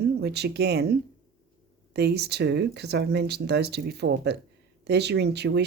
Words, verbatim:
which again, these two, because I've mentioned those two before, but there's your intuition.